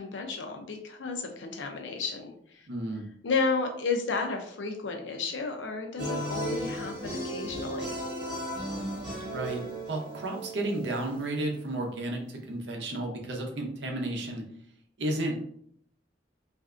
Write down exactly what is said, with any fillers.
conventional because of contamination. Now, is that a frequent issue or does it only happen occasionally? Right. Well, crops getting downgraded from organic to conventional because of contamination isn't